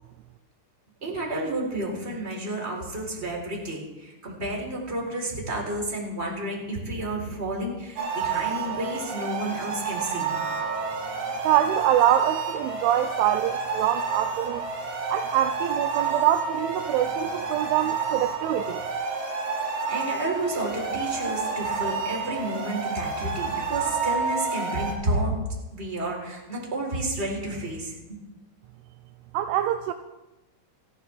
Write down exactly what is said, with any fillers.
In adulthood, we often measure ourselves every day, comparing our progress with others and wondering if we are falling behind in ways no one else can see. Childhood allowed us to enjoy silence, long afternoons, and empty moments without feeling the pressure to fill them with productivity. And adulthood also teaches us to fill every moment with activity because stillness can bring thoughts we are not always ready to face. And as a child,